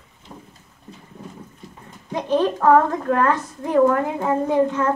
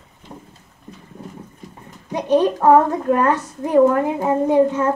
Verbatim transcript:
They ate all the grass they wanted and lived happily.